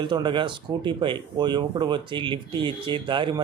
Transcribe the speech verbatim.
వెళ్తుండగా స్కూటీపై ఓ యువకుడు వచ్చి లిఫ్ట్ ఇచ్చి దారి